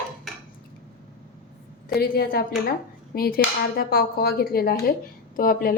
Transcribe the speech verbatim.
तर इथे आता आपल्याला मी इथे अर्धा पाव खवा घेतलेला आहे, तो आपल्याला